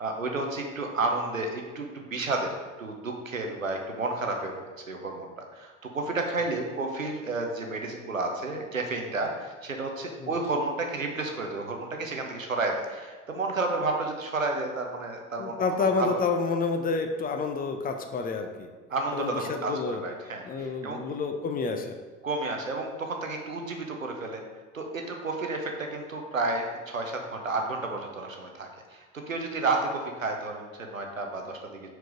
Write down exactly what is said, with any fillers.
আ ওইটা হচ্ছে একটু আনন্দে, একটু, একটু বিষাদের, একটু দুঃখের বা একটু মন খারাপের হচ্ছে হরমোনটা। তো কফিটা খাইলে কফির অ্যা যে মেডিসিন গুলা আছে, ক্যাফেইনটা সেটা হচ্ছে হুম, ওই হরমোনটাকে রিপ্লেস করে দেয়। ওই হরমোনটাকে সেখান থেকে সরায় দেয়। তো মন খারাপের ভাবটা যদি সরায় দেয় তার মানে তার মনটা তা তো তার মানে ভালো। তার মনের মধ্যে একটু আনন্দ কাজ করে আরকি। এবং আনন্দটা তখন কাজ বিষাদগুলো করে, রাইট, হ্যাঁ। ও এবং গুলো কমিয়ে আসে। কমে আসে এবং তখন তাকে একটু উজ্জীবিত করে ফেলে। তো এটার কফির এফেক্টটা কিন্তু প্রায় ছয় সাত ঘন্টা, আট ঘন্টা পর্যন্ত অনেক সময় থাকে। তো কেউ যদি রাতে কফি খায় ধরেন সে নয়টা বা দশটার দিকে